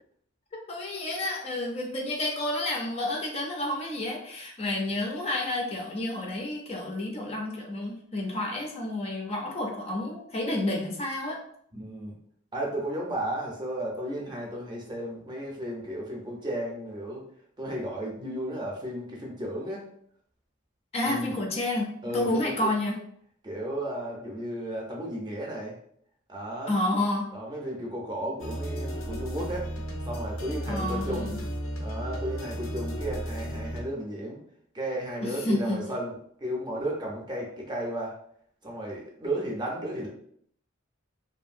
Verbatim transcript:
Không biết gì hết á, ừ, tự nhiên cây côn nó làm vỡ cái cấn, không biết gì hết. Mà nhớ hay ha, kiểu như hồi đấy kiểu Lý Tiểu Long kiểu huyền thoại ấy, xong rồi võ thuật của ống thấy đỉnh đỉnh sao á. Ừ. À, tôi cũng giống bà, hồi xưa là tôi với anh hai tôi hay xem mấy cái phim kiểu phim cổ trang, kiểu tôi hay gọi vui vui đó là phim cái phim trưởng á. À, phim cổ trang tôi Ừ, cũng hay coi nha. kiểu uh, ví dụ như uh, Tam Quốc Diễn Nghĩa này đó. Ờ. Đó, mấy phim kiểu cổ cổ của mấy của Trung Quốc á, xong rồi tôi với anh hai tôi coi Ờ. chung. Đó, tôi với anh hai coi chung, cái anh hai hai hai đứa bị nhiễm, cái hai đứa thì ra ngoài sân kêu mỗi đứa cầm cái cây cái cây qua, xong rồi đứa thì đánh đứa thì